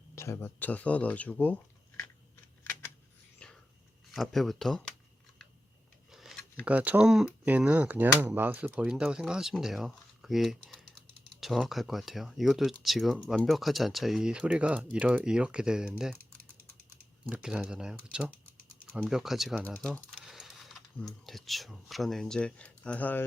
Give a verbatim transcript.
잘 맞춰서 넣어주고, 앞에부터, 그러니까 처음에는 그냥 마우스 버린다고 생각하시면 돼요. 그게 정확할 것 같아요. 이것도 지금 완벽하지 않죠. 이 소리가 이러, 이렇게 돼야 되는데 이렇게 나잖아요. 그쵸? 완벽하지가 않아서 음, 대충. 그러네. 이제 나살